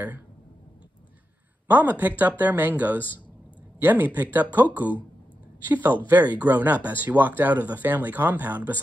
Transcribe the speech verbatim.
Mama picked up their mangoes. Yemi picked up Koku. She felt very grown up as she walked out of the family compound beside